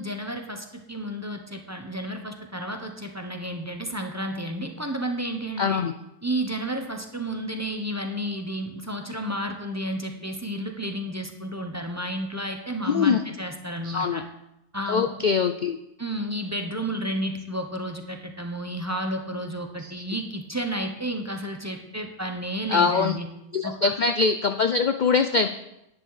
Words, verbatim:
జనవరి ఫస్ట్‌కి ముందు వచ్చే పం జనవరి ఫస్ట్ తర్వాత వచ్చే పండగ ఏంటి అంటే సంక్రాంతి అండి. కొంతమంది ఏంటి అంటే అవును. ఈ జనవరి ఫస్ట్ ముందునే ఇవన్నీ ఇది సంవత్సరం మారుతుంది అని చెప్పేసి ఇల్లు క్లీనింగ్ చేసుకుంటూ ఉంటారు. మా ఇంట్లో అయితే మా అమ్మ హ్మ్. అంతే చేస్తారనమాట. అవును. ఆ! ఓకే. ఓకే. హ్మ్. ఈ బెడ్‌రూములు రెండిటికి ఒకరోజు పెట్టటము, ఈ హాల్ ఒకరోజు ఒకటి, ఈ కిచెన్ అయితే ఇంకసలు చెప్పే పనే అవును. లేదండి. నిజం. ఒక డెఫినైట్‌లీ కంపల్సరీగా రెండు డేస్ టైమ్.